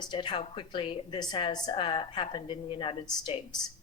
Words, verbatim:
at how quickly this has uh, happened in the United States.